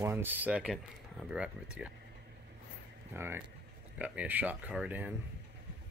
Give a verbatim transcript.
One second, I'll be right with you. Alright, got me a shop card in.